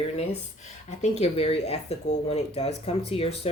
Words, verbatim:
I think you're very ethical when it does come to your service.